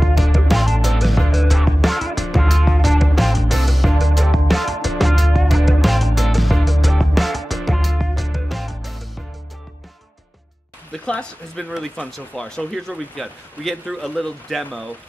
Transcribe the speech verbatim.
The class has been really fun so far. So here's what we've got. We're getting through a little demo